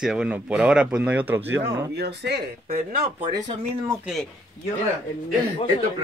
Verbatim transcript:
Bueno, por ahora pues no hay otra opción, ¿no? ¿no? Yo sé, pero no, por eso mismo que yo... Mira, mi esposo